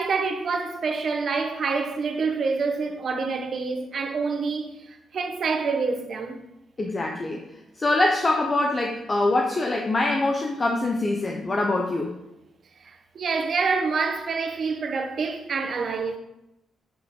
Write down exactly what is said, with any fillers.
that it was special. Life hides little treasures in ordinary days, and only hindsight reveals them. Exactly. So let's talk about like uh, what's your like my emotion comes in season. What about you? Yes, there are months when I feel productive and alive.